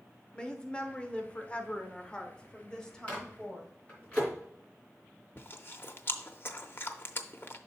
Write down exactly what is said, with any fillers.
May his memory live forever in our hearts from this time forward.